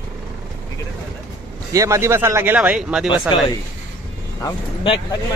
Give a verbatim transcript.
ये मधी बसाला गेला भाई, मधी बसाला